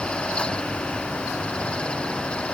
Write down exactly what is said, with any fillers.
(no speech)